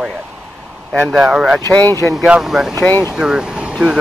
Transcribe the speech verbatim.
And uh, a change in government, a change to, to the